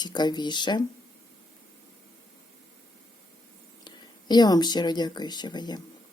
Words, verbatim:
цікавіше. Я вам щиро дякую, що ви є.